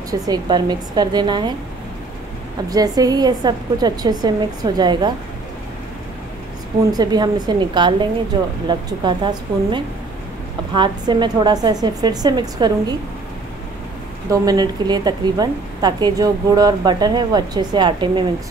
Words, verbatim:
अच्छे से एक बार मिक्स कर देना है। अब जैसे ही ये सब कुछ अच्छे से मिक्स हो जाएगा, स्पून से भी हम इसे निकाल लेंगे जो लग चुका था स्पून में। अब हाथ से मैं थोड़ा सा इसे फिर से मिक्स करूँगी दो मिनट के लिए तकरीबन, ताकि जो गुड़ और बटर है वो अच्छे से आटे में मिक्स